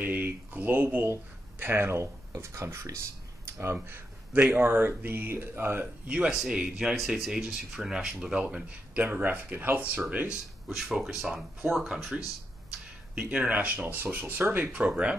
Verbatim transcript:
a global panel of countries. Um, they are the uh, U S A I D, United States Agency for International Development, Demographic and Health Surveys, which focus on poor countries, the International Social Survey Program,